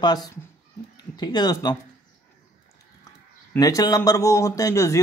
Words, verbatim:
पास। ठीक है दोस्तों, नेचुरल नंबर वो होते हैं जो जीरो